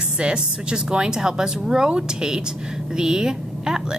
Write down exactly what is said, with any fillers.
axis, which is going to help us rotate the atlas.